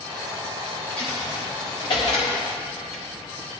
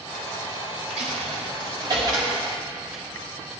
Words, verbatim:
(no speech)